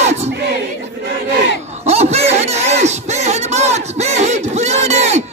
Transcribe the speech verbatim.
فيه هنش فيه نموت فيه دفيوني